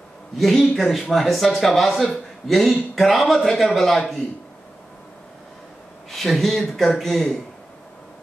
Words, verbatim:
यही करिश्मा है सच का वासिफ, यही करामत है करबला की। शहीद करके